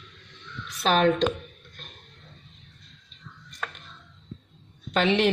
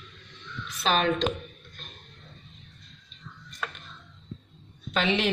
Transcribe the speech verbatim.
salt, పల్లి